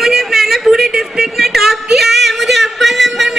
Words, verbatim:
मैंने पूरी डिस्ट्रिक्ट में टॉप किया है, मुझे अव्वल नंबर